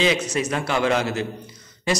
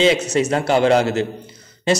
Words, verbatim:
Exercise தான் cover ஆகுது.